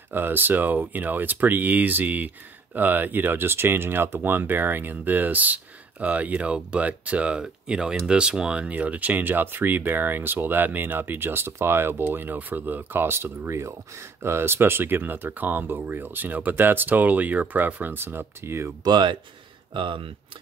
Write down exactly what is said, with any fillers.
Uh, so, you know, it's pretty easy, uh, you know, just changing out the one bearing in this, uh, you know, but, uh, you know, in this one, you know, to change out three bearings, well, that may not be justifiable, you know, for the cost of the reel, uh, especially given that they're combo reels, you know, but that's totally your preference and up to you. But, um,